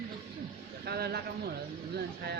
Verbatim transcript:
看了那个木人乱猜啊。